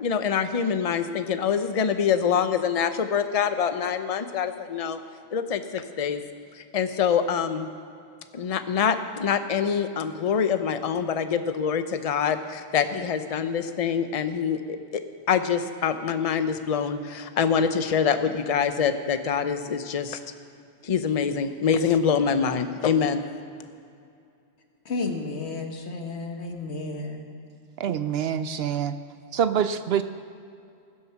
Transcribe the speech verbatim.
you know, in our human minds thinking, oh, is this going to be as long as a natural birth, God, about nine months? God is like, no, it'll take six days. And so um, not not not any um, glory of my own, but I give the glory to God that he has done this thing. And he, it, I just, uh, my mind is blown. I wanted to share that with you guys, that, that God is, is just, he's amazing, amazing and blowing my mind. Amen. Amen, Shan. Amen. Amen, Shan. So, but, but